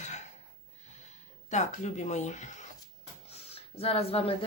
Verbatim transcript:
Так, любі мої, зараз з вами